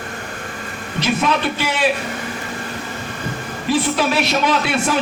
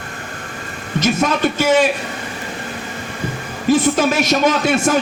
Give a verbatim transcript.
De fato que isso também chamou a atenção